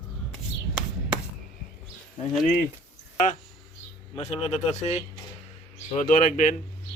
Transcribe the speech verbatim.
হ্যাঁ হ্যাঁ মাশাআল্লাহ দাঁত আছে, সবাই দোয়া রাখবেন।